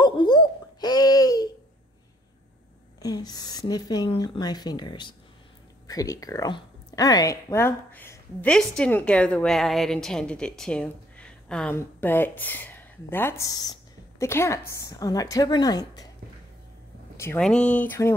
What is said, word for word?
oh, whoop, hey. And sniffing my fingers. Pretty girl. All right, well, this didn't go the way I had intended it to, um, but that's the cats on October ninth, twenty twenty-one.